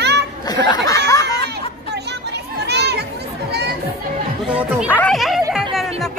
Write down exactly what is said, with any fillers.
Ay, ay,